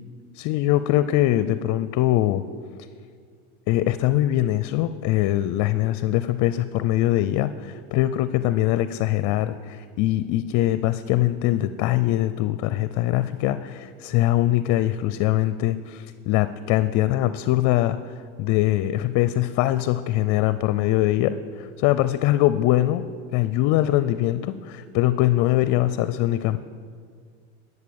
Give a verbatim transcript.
Sí, yo creo que de pronto eh, está muy bien eso, eh, la generación de F P S por medio de I A, pero yo creo que también al exagerar y, y que básicamente el detalle de tu tarjeta gráfica sea única y exclusivamente la cantidad tan absurda de F P S falsos que generan por medio de I A. O sea, me parece que es algo bueno, que ayuda al rendimiento, pero que no debería basarse únicamente